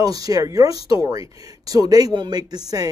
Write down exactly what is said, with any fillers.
else share your story so they won't make the same